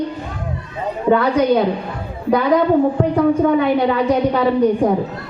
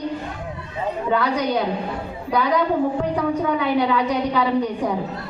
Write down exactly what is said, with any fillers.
రాజయ్యారు. దాదాపు ముప్పై సంవత్సరాలు ఆయన రాజ్యాధికారం చేశారు.